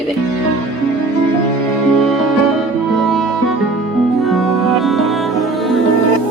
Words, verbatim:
দেবেন।